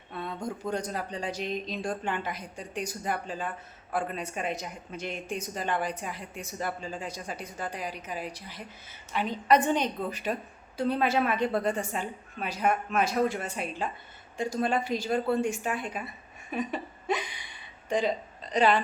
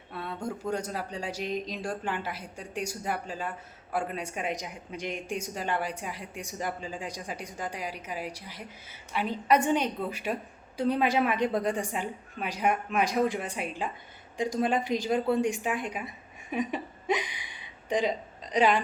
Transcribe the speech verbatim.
भरपूर अजून आपल्याला जे इंडोर प्लांट आहेत तर ते सुद्धा आपल्याला ऑर्गनाईज करायचे आहेत, म्हणजे ते सुद्धा लावायचे आहेत, ते सुद्धा आपल्याला त्याच्यासाठी सुद्धा तयारी करायची आहे. आणि अजून एक गोष्ट, तुम्ही माझ्या मागे बघत असाल माझ्या माझ्या उजव्या साईडला, तर तुम्हाला फ्रीजवर कोण दिसतं आहे का? तर रान